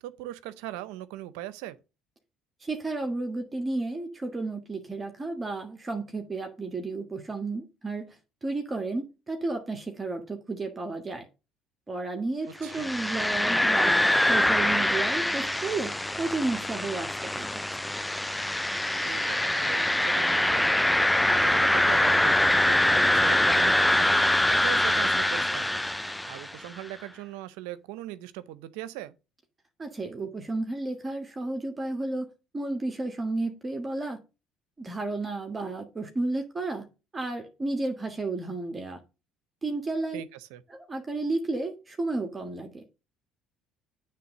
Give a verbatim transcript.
তো পুরস্কার ছাড়া অন্য কোনো উপায় আছে? শেখার অগ্রগতি নিয়ে ছোট নোট লিখে রাখা বা সংক্ষেপে আপনি যদি উপসংহার তৈরি করেন, তাতেও আপনার শেখার অর্থ খুঁজে পাওয়া যায়। পড়া নিয়ে ছোট ব্লগ বা সোশ্যাল মিডিয়ায় পোস্ট করলে নতুন উৎসাহ আসতে পারে। এটাই আসলে কনসার্ন করেছিলাম। আর উপসংহার লেখার জন্য আসলে কোনো নির্দিষ্ট পদ্ধতি আছে? আছে, উপসংহার লেখার সহজ উপায় হলো মূল বিষয় সংক্ষেপে বলা, ধারণা বা প্রশ্ন উল্লেখ করা, আর নিজের ভাষায় উদাহরণ দেওয়া। তিন চার লাইন ঠিক আছে। আকারে লিখলে সময়ও কম লাগে।